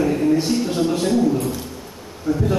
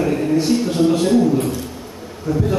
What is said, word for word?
que necesito son dos segundos. Respeto